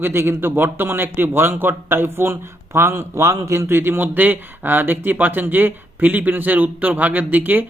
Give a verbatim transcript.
কিন্তু বর্তমানে একটি ভয়ঙ্কর টাইফুন ফাং ওয়াং কিন্তু ইতিমধ্যে দেখতেই পাচ্ছেন যে ফিলিপিন্সের উত্তর ভাগের দিকে